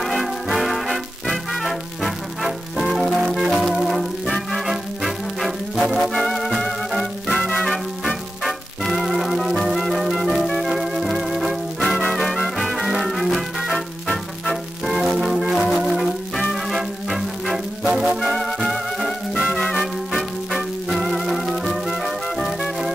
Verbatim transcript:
(no speech)